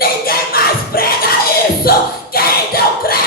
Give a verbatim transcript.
Ninguém mais prega isso. Quem não crê